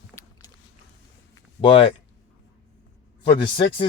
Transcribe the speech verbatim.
But for the Sixers